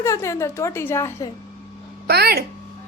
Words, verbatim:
અંદર ચોટી જશે પણ